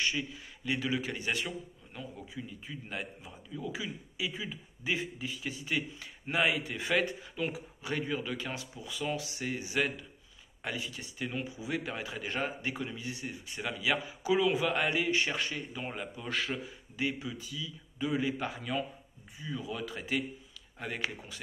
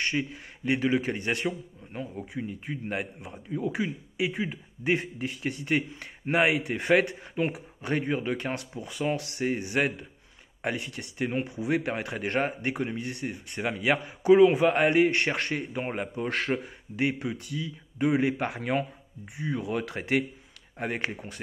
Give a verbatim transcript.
les deux localisations. Non, aucune étude n'a, aucune étude d'efficacité n'a été faite. Donc, réduire de quinze pour cent ces aides à l'efficacité non prouvée permettrait déjà d'économiser ces, ces vingt milliards que l'on va aller chercher dans la poche des petits, de l'épargnant, du retraité, avec les conséquences.